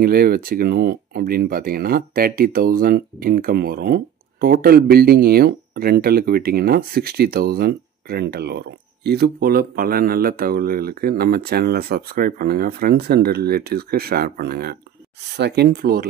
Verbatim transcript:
நீங்களே வச்சுக்கணும் அப்படின்னு பார்த்தீங்கன்னா தேர்ட்டி தௌசண்ட் இன்கம் வரும். டோட்டல் பில்டிங்கையும் ரெண்டலுக்கு விட்டிங்கன்னா சிக்ஸ்டி தௌசண்ட் ரெண்டல் வரும். இது போல் பல நல்ல தகவல்களுக்கு நம்ம சேனலை சப்ஸ்கிரைப் பண்ணுங்கள், ஃப்ரெண்ட்ஸ் அண்ட் ரிலேட்டிவ்ஸ்க்கு ஷேர் பண்ணுங்கள். செகண்ட் ஃப்ளோரில்